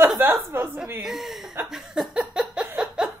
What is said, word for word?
What's that supposed to mean?